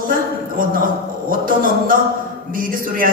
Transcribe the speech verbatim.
Otonomno bir Suriye